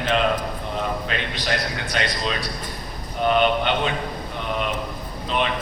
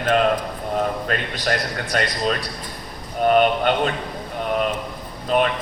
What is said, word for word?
Uh, uh, very precise and concise words. Uh, I would uh, not